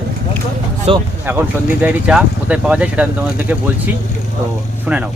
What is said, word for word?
So এখন Sandeep diary চা কোথায় পাওয়া যায় সেটা আমি তোমাদেরকে বলছি, তো শুনে নাও।